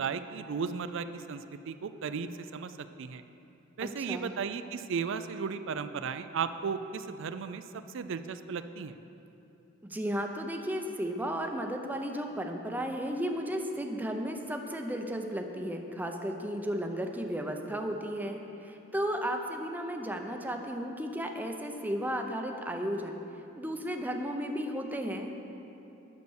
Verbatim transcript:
समुदाय की रोजमर्रा की संस्कृति को करीब से समझ सकती हैं। वैसे ये अच्छा। बताइए कि सेवा से जुड़ी परंपराएं आपको किस धर्म में सबसे दिलचस्प लगती हैं? जी हाँ, तो देखिए सेवा और मदद वाली जो परंपराएं हैं ये मुझे सिख धर्म में सबसे दिलचस्प लगती है, खासकर कि जो लंगर की व्यवस्था होती है। तो आपसे भी ना मैं जानना चाहती हूँ कि क्या ऐसे सेवा आधारित आयोजन दूसरे धर्मों में भी होते हैं?